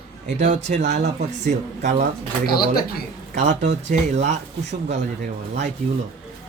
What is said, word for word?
এটা হচ্ছে লায়লা পাক সিল্ক কালার যেটাকে বলে, কালারটা হচ্ছে লা কুসুম কালার যেটাকে বলে, লাইট ইয়েলো।